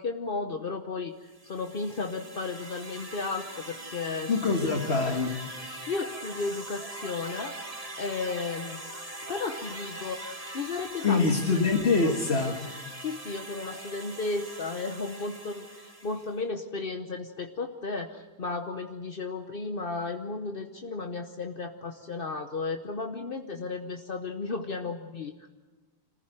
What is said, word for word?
che modo, però poi sono finita per fare totalmente altro perché... Tu cosa fai? Io studio educazione, eh, però ti dico, mi sarebbe tanto... Quindi studentessa? Sì, sì, io sono una studentessa e ho molto, molto meno esperienza rispetto a te, ma come ti dicevo prima, il mondo del cinema mi ha sempre appassionato e probabilmente sarebbe stato il mio piano B.